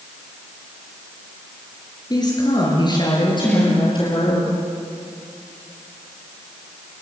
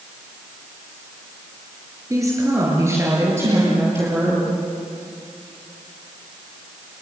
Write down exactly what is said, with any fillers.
"He's come," he shouted, springing up to her.